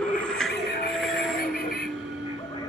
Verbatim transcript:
(no speech)